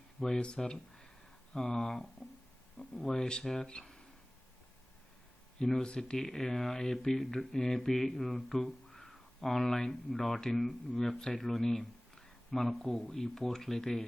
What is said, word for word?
YSR YSR university AP AP two online dot in వెబ్సైట్లోని మనకు ఈ పోస్టులు అయితే